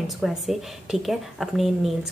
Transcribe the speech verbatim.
इसको ऐसे, ठीक है, अपने नेल्स